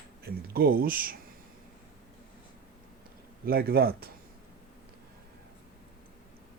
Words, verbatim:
and it goes like that.